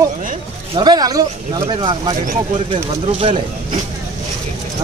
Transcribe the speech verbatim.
నలభై నాలుగు నలభై మాకు ఎక్కువ కోరిక లేదు వంద రూపాయలే